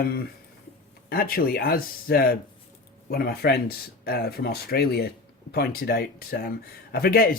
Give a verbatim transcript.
Um, actually, as uh, one of my friends uh, from Australia pointed out, um, I forget his